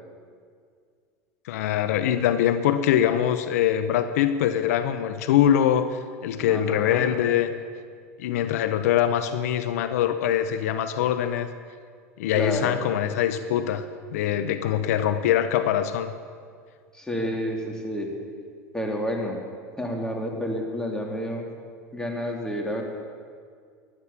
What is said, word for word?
Claro, y también porque, digamos, eh, Brad Pitt pues era como el chulo, el que el rebelde, y mientras el otro era más sumiso, más, or- eh, seguía más órdenes, y ahí estaban como en esa disputa de, de como que rompiera el caparazón. Sí, sí, sí. Pero bueno, hablar de películas ya me dio ganas de ir a